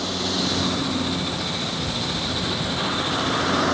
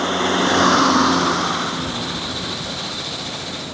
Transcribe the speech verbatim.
(no speech)